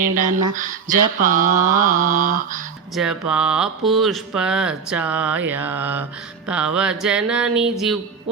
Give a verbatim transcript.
జపా జపా పుష్పఛాయ తవ జనని జిహ్వ